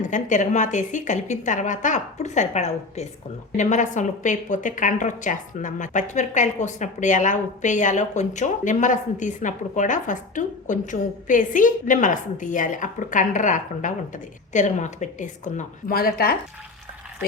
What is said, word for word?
అందుకని తిరగమాత వేసి కలిపిన తర్వాత అప్పుడు సరిపడా ఉప్పు వేసుకుందాం. నిమ్మరసంలో ఉప్పు వేయకపోతే కండ్ర వచ్చేస్తుందమ్మా. పచ్చిమిరపకాయలు కోసినప్పుడు ఎలా ఉప్పు వేయాలో కొంచెం నిమ్మరసం తీసినప్పుడు కూడా ఫస్ట్ కొంచెం ఉప్పు వేసి నిమ్మరసం తీయాలి, అప్పుడు కండ్ర రాకుండా ఉంటది. తిరగమాత పెట్టేసుకుందాం. మొదట